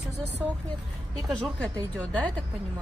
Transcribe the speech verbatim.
Все засохнет. И кожурка это идет, да, я так понимаю?